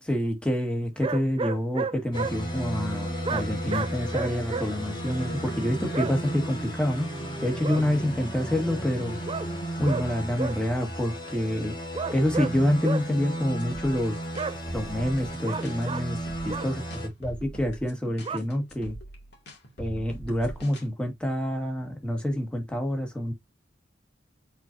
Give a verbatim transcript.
Sí, ¿qué, qué te dio o qué te motivó como a, a desempeñarte en esa área de la programación y eso? Porque yo he visto que es bastante complicado, ¿no? De hecho, yo una vez intenté hacerlo, pero, uy, no, la verdad me enredaba porque, eso sí, yo antes no entendía como mucho los, los memes, todos estos memes chistosos, por decirlo así, que hacían sobre que, ¿no? Que eh, durar como cincuenta no sé, cincuenta horas o un